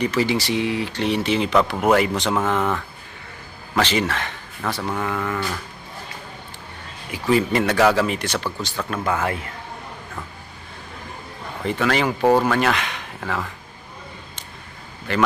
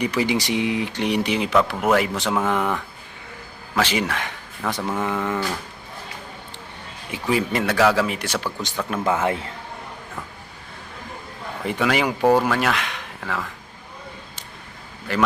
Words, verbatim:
Hindi pwedeng si kliyente yung ipaprovide mo sa mga machine, no? Sa mga equipment na gagamitin sa pag-construct ng bahay, no? O, ito na yung forma niya, ano?